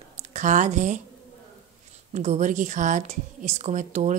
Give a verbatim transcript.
खाद है, गोबर की खाद। इसको मैं तोड़